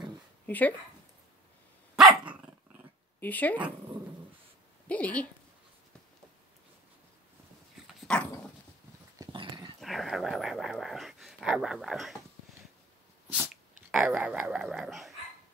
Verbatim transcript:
You sure? You sure? Biddy?